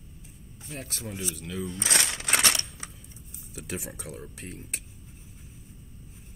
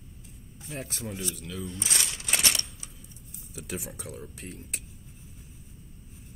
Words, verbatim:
Next I'm going to do his nose with a different color of pink.